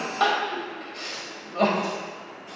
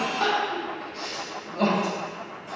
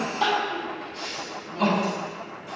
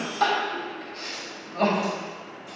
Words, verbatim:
(no speech)